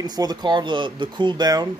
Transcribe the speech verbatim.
for the car, the, the cool down.